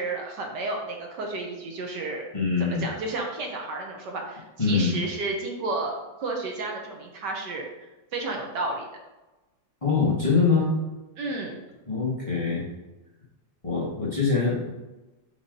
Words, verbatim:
很没有那个科学依据，就是怎么讲，就像骗小孩的那种说法，其实是经过科学家的证明，它是非常有道理的。哦，真的吗嗯，？OK，我我之前